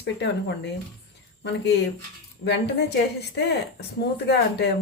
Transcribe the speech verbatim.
పెట్టామనుకోండి మనకి వెంటనే చేసిస్తే స్మూత్గా అంటే